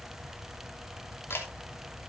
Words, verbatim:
(no speech)